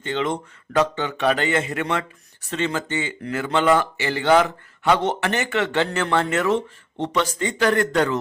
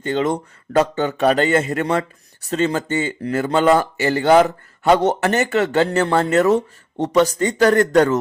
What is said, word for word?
ಗಳು ಡಾಕ್ಟರ್ ಕಾಡಯ್ಯ ಹಿರೇಮಠ್, ಶ್ರೀಮತಿ ನಿರ್ಮಲಾ ಎಲಿಗಾರ್ ಹಾಗೂ ಅನೇಕ ಗಣ್ಯಮಾನ್ಯರು ಉಪಸ್ಥಿತರಿದ್ದರು.